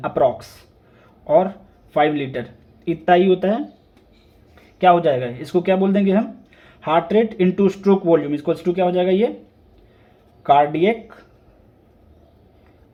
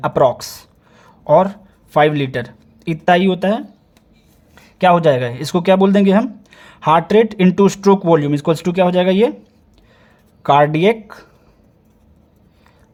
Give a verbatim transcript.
approx, और five litre इतना ही होता है, क्या हो जाएगा इसको क्या बोल देंगे हम, heart rate into stroke volume equals to क्या हो जाएगा ये, कार्डियक